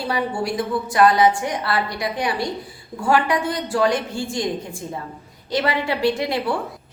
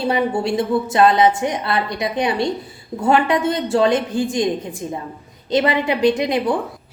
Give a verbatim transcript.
পরিমাণ গোবিন্দভোগ চাল আছে আর এটাকে আমি ঘন্টা দুয়েক জলে ভিজিয়ে রেখেছিলাম। এবার এটা বেটে নেব।